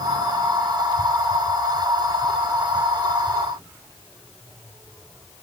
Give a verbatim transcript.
(no speech)